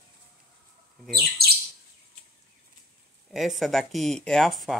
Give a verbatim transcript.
Entendeu? Essa daqui é a faca.